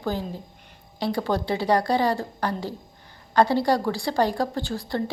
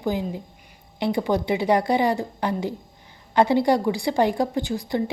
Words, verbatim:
పోయింది. ఇంక పొద్దుటిదాకా రాదు అంది. అతనికి ఆ గుడిసె పైకప్పు చూస్తుంటే